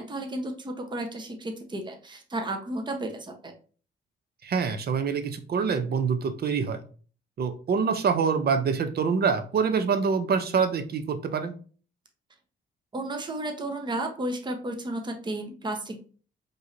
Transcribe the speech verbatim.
তাহলে কিন্তু ছোট করে একটা স্বীকৃতি দিলে তার আগ্রহটা বেড়ে যাবে। হ্যাঁ, সবাই মিলে কিছু করলে বন্ধুত্ব তৈরি হয়। তো অন্য শহর বা দেশের তরুণরা পরিবেশ বান্ধব অভ্যাস ছড়াতে কি করতে পারে? অন্য শহরে তরুণরা পরিষ্কার পরিচ্ছন্নতার দিন, প্লাস্টিক